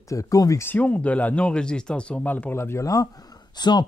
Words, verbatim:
Cette conviction de la non-résistance au mal pour la violence sans